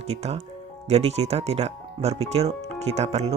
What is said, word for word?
kita. Jadi kita tidak berpikir kita perlu